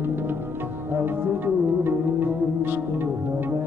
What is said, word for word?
(no speech)